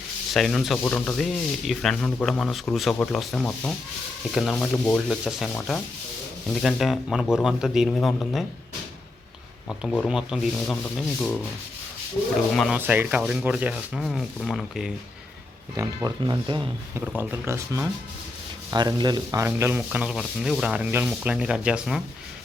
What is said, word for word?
Side నుండి support ఉంటుంది, ఈ ఫ్రంట్ నుండి కూడా మనం స్క్రూ సపోర్ట్లు వస్తాయి. మొత్తం ఈ కింద అనమాట బోల్ట్లు వచ్చేస్తాయి అనమాట. ఎందుకంటే మన బరువు అంతా దీని మీద ఉంటుంది, మొత్తం బరువు మొత్తం దీని మీద ఉంటుంది. మీకు ఇప్పుడు మనం సైడ్ కవరింగ్ కూడా చేసేస్తున్నాం. ఇప్పుడు మనకి ఇది ఎంత పడుతుందంటే ఇక్కడ కొలతలు రాస్తున్నాం, ఆరు అంగుళాలు ఆరు అంగుళాలు ముక్క అనేది పడుతుంది. ఇప్పుడు ఆరు అంగుళాలు ముక్కలన్నీ కట్ చేస్తున్నాం.